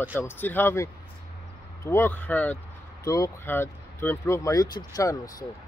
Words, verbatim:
but I'm still having to work hard, to work hard to improve my YouTube channel. So